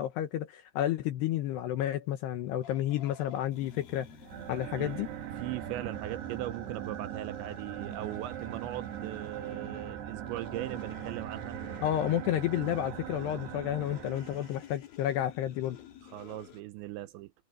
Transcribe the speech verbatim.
أو حاجة كده على الأقل تديني المعلومات مثلا أو تمهيد مثلا أبقى عندي فكرة عن الحاجات دي؟ في فعلا حاجات كده وممكن ابقى ابعتها لك عادي، او وقت ما نقعد آه، الاسبوع الجاي نبقى نتكلم عنها. اه ممكن أجيب اللاب على فكرة ونقعد نتفرج عليها أنا وأنت، لو أنت برضه محتاج تراجع على الحاجات دي برضه. خلاص بإذن الله يا صديقي.